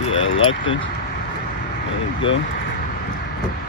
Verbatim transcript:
Yeah, Lexington. There you go.